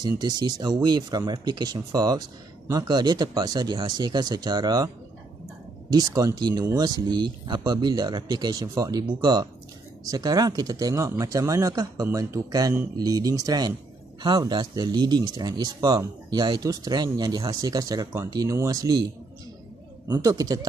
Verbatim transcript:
synthesis away from replication forks, maka dia terpaksa dihasilkan secara discontinuously apabila replication fork dibuka. Sekarang kita tengok macam manakah pembentukan leading strand. How does the leading strand is formed? Iaitu strand yang dihasilkan secara continuously. Untuk kita